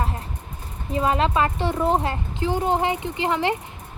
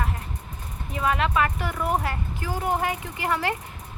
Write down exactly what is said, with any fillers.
है। ये वाला पार्ट तो रो है। क्यों रो है? क्योंकि हमें